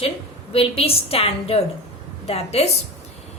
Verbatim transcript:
will be standard. That is,